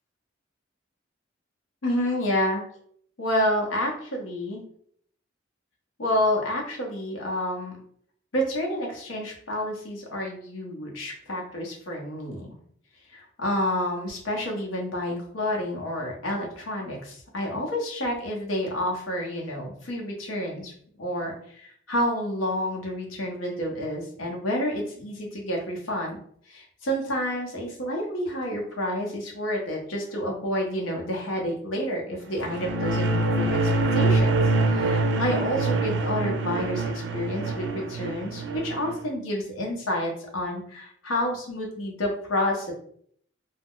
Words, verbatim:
Mm-hmm, yeah. Well, actually, well, actually, um, return and exchange policies are huge factors for me. Um, especially when buying clothing or electronics. I always check if they offer, you know, free returns or how long the return window is and whether it's easy to get refund. Sometimes a slightly higher price is worth it just to avoid, you know, the headache later if the item doesn't meet expectations. I also read other buyers' experience with returns, which often gives insights on how smoothly the process